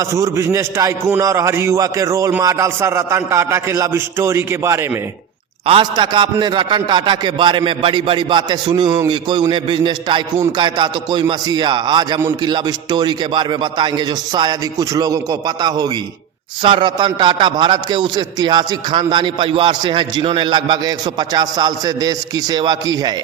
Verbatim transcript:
मशहूर business tycoon और हर युवा के role model sir Ratan Tata के लव स्टोरी के बारे में। आज तक आपने रतन टाटा के बारे में बड़ी बड़ी बातें सुनी होंगी, कोई उन्हें बिजनेस टाइकून कहता तो कोई मसीहा। आज हम उनकी लव स्टोरी के बारे में बताएंगे जो शायद ही कुछ लोगों को पता होगी। सर रतन टाटा भारत के उस ऐतिहासिक खानदानी परिवार से हैं जिन्होंने लगभग एक सौ पचास साल से देश की सेवा की है।